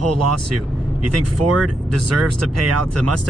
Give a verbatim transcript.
whole lawsuit. You think Ford deserves to pay out to Mustang?